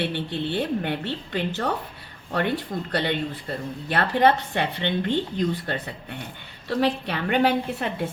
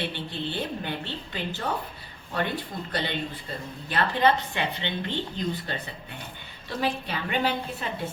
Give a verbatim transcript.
देने के लिए मैं भी pinch of orange food colour use करूँगी, या फिर आप सैफरन भी यूज़ कर सकते हैं। तो मैं कैमरामैन के साथ